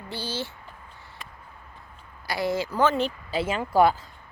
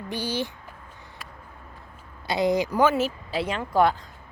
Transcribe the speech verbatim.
ดีไอ้โมนิปไอ้ยังเกาะ